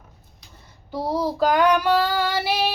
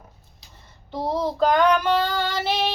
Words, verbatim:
तू का म्हणे